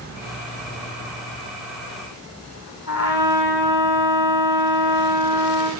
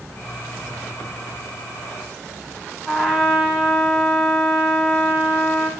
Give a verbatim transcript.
(no speech)